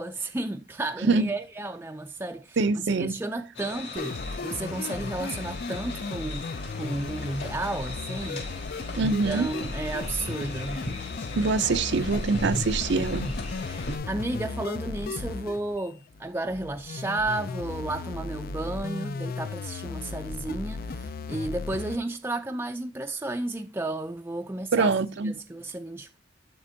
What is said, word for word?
Assim, claro, nem é real, né? É uma série. Sim, Você sim. questiona tanto, e você consegue relacionar tanto com, com o mundo real, assim. Uhum. Então, é absurdo. Vou assistir, vou tentar assistir ela. Amiga, falando nisso, eu vou agora relaxar, vou lá tomar meu banho, deitar pra assistir uma sériezinha. E depois a gente troca mais impressões, então. Eu vou começar a Pronto. assistir as que você me indicou.